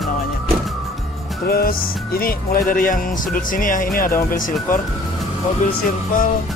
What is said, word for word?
namanya. Terus ini mulai dari yang sudut sini ya, ini ada mobil silver. Mobil silver